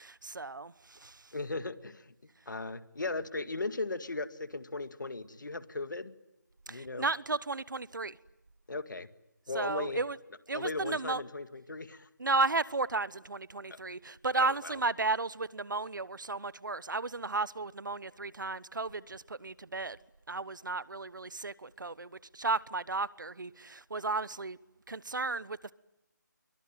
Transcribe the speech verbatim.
So. uh, yeah, that's great. You mentioned that you got sick in twenty twenty. Did you have COVID? You know? Not until twenty twenty-three. Okay. Well, so only, it was it was the, the pneumonia. twenty twenty-three. No, I had four times in twenty twenty-three. But oh, honestly, wow. my battles with pneumonia were so much worse. I was in the hospital with pneumonia three times. COVID just put me to bed. I was not really, really sick with COVID, which shocked my doctor. He was honestly concerned with the